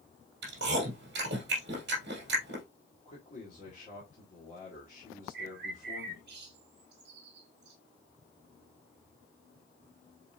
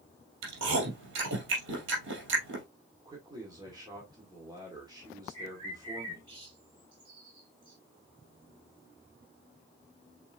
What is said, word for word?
Quickly as I shot to the ladder, she was there before me.